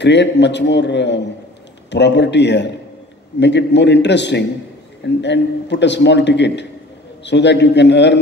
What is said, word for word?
create much more um, property here, make it more interesting, and, and put a small ticket so that you can earn